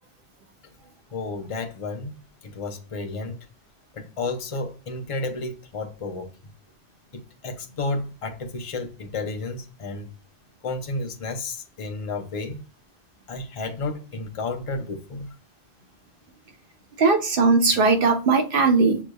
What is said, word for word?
Oh, that one. It was brilliant, but also incredibly thought provoking. It explored artificial intelligence and consciousness in a way I had not encountered before. That sounds right up my alley.